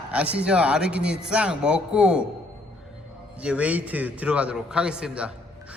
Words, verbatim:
아시죠? 아르기닌 싹 먹고 이제 웨이트 들어가도록 하겠습니다.